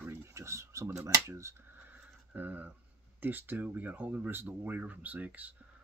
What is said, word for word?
three, just some of the matches. Uh, this two, we got Hogan versus the Warrior from six.